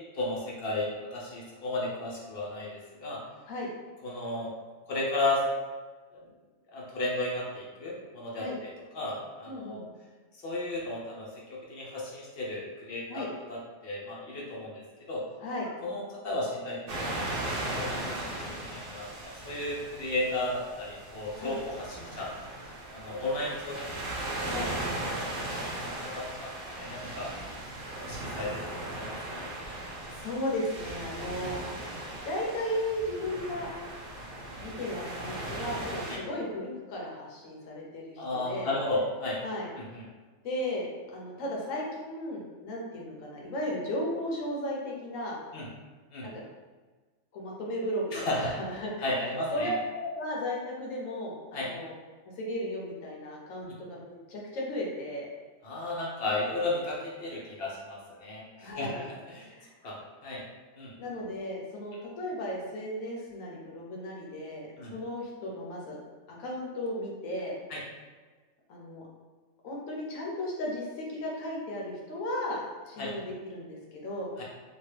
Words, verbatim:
トの世界、私そこまで詳しくはないですが、はい。この、これから、あ、トレンドになっていくものであはい。ったりとか、あの、うんうん。そういうのを多分積極的に発信してるクリエイターのはい。方って、ま、いると思うんですけど、はい。この方が知りたいんですけど、その、なんか、そういうクリエイターだったり、こう情はい。報発信者、あの、オンライン上で発信してるはい。方とかって何か意識されてることありますか？そうですね、あの、大体自分が見てるアカウントは、なんかすごい古くから発信されてる人ああ、なでるほど、はい。はい。うんうん。で、あの、ただ最近、何ていうのかな、いわゆる情報商材的な、うん、うん。なんか、こうまとめブログとか、なんか、はい、ありますこれをね。やれば在宅でも、はい。あの、稼げるよみたいなアカウンうん。トがめちゃくちゃ増えてああ、なんか色々見かけてる気がしますね。はい。そっか、はい。うん。なので、その、例えば エスエヌエス なりブログなりで、うん。その人のまずアカウントを見てはい。あの、ほんとにちゃんとした実績が書いてある人は信はい。用できるんですけどはい。